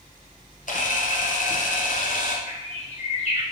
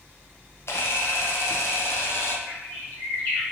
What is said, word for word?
(no speech)